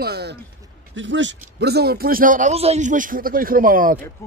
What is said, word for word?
Teď budeš, brzo půjdeš na narozeníš, budeš takový chromák.